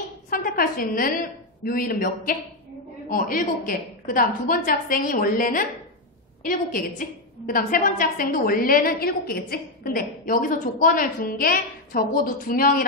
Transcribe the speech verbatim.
선택할 수 있는 요일은 몇 개? 어, 일곱 개. 그 다음 두 번째 학생이 원래는 일곱 개겠지? 그 다음 세 번째 학생도 원래는 일곱 개겠지? 근데 여기서 조건을 둔 게 적어도 두 명이랑